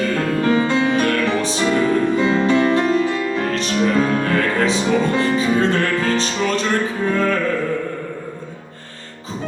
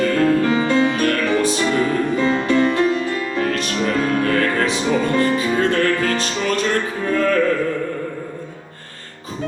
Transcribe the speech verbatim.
내 모습 이제는 내게서 그댈 비춰줄게.